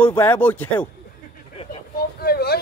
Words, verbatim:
Vui vẻ buổi chiều.